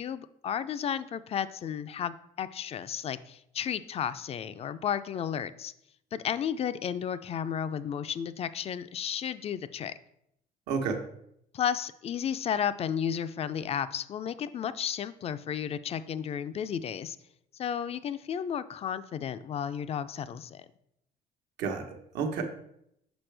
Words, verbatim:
Cube are designed for pets and have extras like treat tossing or barking alerts, but any good indoor camera with motion detection should do the trick. Okay. Plus, easy setup and user friendly apps will make it much simpler for you to check in during busy days, so you can feel more confident while your dog settles in. Got it. Okay.